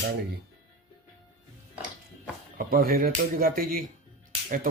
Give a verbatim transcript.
ਲੰਘ ਜੀ ਆਪਾਂ ਫਿਰ ਇਹ ਤੋਂ ਜਗਾਤੀ ਜੀ ਇਹ